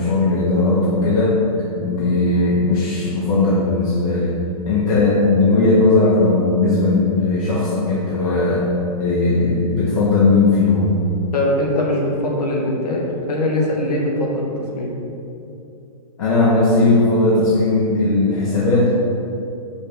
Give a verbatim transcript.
شغل الإدارات وكده ب- مش مفضل بالنسبة لي. أنت من وجهة نظرك أو بالنسبة لشخصك أنت بقى، إيه، بتفضل مين فيهم؟ طيب انت مش بتفضل الانتاج، خلينا نسأل ليه بتفضل التصميم. أنا عن نفسي بفضل تصميم الحسابات.